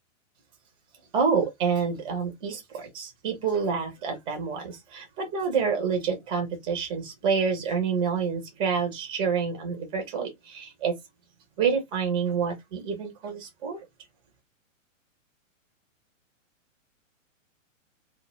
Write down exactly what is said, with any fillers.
Oh, and um, esports. People laughed at them once, but now they're legit competitions. Players earning millions, crowds cheering um, virtually. It's redefining what we even call a sport.